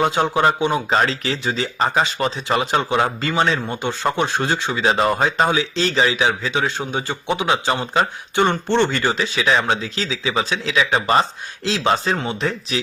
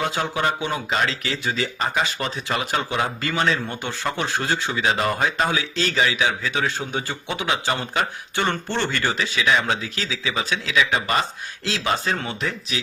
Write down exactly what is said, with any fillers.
চলাচল করা কোনো গাড়িকে যদি আকাশ পথে চলাচল করা বিমানের মতো সকল সুযোগ সুবিধা দেওয়া হয় তাহলে এই গাড়িটার ভেতরের সৌন্দর্য কতটা চমৎকার চলুন পুরো ভিডিওতে সেটাই আমরা দেখি। দেখতে পাচ্ছেন এটা একটা বাস, এই বাসের মধ্যে যে